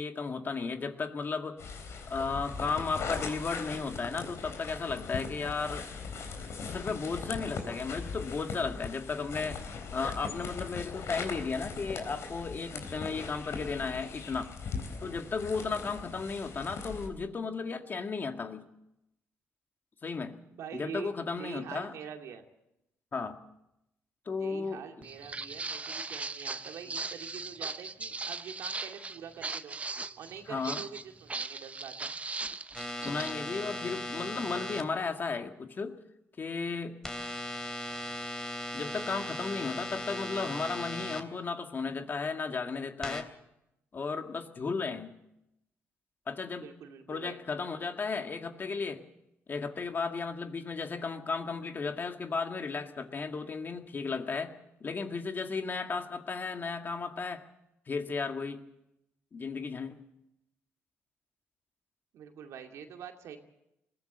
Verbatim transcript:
ये कम होता नहीं है जब तक मतलब आ, काम आपका डिलीवर्ड नहीं होता है ना, तो तब तक ऐसा लगता है कि यार सर पे बोझ सा नहीं लगता है, मुझे तो बोझ सा लगता है। जब तक हमने आपने मतलब मेरे को टाइम दे दिया ना कि आपको एक हफ्ते में ये काम करके देना है इतना, तो जब तक वो उतना काम ख़त्म नहीं होता ना, तो मुझे तो मतलब यार चैन नहीं आता भाई, सही में। जब तक वो ख़त्म नहीं होता, मेरा भी है हाँ, तो हाल मेरा भी है, मुझे भी चैन नहीं आता भाई। इस तरीके से हो जाता है कि अब ये काम पहले पूरा करके दो, और नहीं करके दोगे जो सुनाएंगे दस बातें सुनाएंगे भी, और फिर मतलब मन भी हमारा ऐसा है कुछ कि जब तक काम ख़त्म नहीं होता तब तक मतलब हमारा मन ही हमको ना तो सोने देता है ना जागने देता है, और बस झूल रहे हैं। अच्छा जब प्रोजेक्ट ख़त्म हो जाता है एक हफ्ते के लिए, एक हफ्ते के बाद या मतलब बीच में जैसे कम काम कंप्लीट हो जाता है, उसके बाद में रिलैक्स करते हैं दो तीन दिन, ठीक लगता है। लेकिन फिर से जैसे ही नया टास्क आता है, नया काम आता है, फिर से यार वही जिंदगी झंड। बिल्कुल भाई, ये तो बात सही